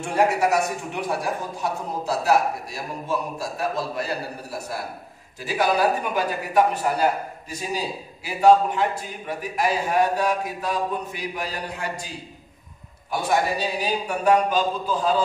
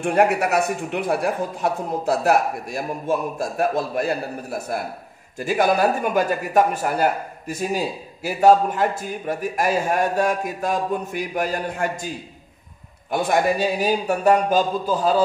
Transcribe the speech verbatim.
Judulnya kita kasih judul saja Hadful Mubtada gitu ya, membuang mubtada wal bayan dan penjelasan. Jadi kalau nanti membaca kitab misalnya di sini Kitabul Haji berarti ay hadza kitabun fi bayanil haji. Kalau seandainya ini tentang babu toharoh